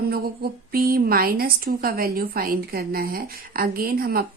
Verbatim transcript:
हम लोगों को p माइनस टू का वैल्यू फाइंड करना है। अगेन हम